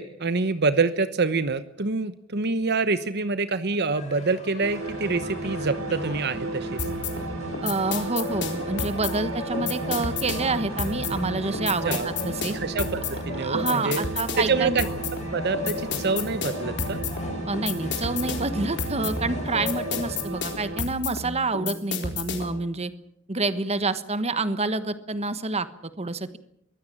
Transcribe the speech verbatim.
आणि बदलत्या चवीनं तुम तुम्ही या रेसिपीमध्ये काही अ, बदल केलाय की ती रेसिपी जपता तुम्ही आहे तशीच? अ, हो, हो. म्हणजे बदल त्याच्यामध्ये क केले आहेत आम्ही, आम्हाला जसे अच्छा. आवडतात तसे. कशा पद्धतीने हो? हां, म्हणजे आता त्याच्यामुळे काही काही पदार्थाची चव नाही बदलत का? अ, नाही, नाही. चव नाही बदलत अ, कारण फ्राय मटण असतं बघा. काही-काहींना मसाला आवडत नाही बघा. म म्हणजे ग्रेव्हीला जास्त म्हणजे अंगालगत त्यांना असं लागतं थोडंसं